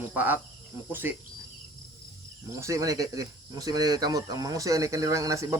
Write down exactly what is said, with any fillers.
mupaak mukusi. Mangusi man kay okay. Mangusi man kay kamot. Ang mangusi ani kanirang nasi bab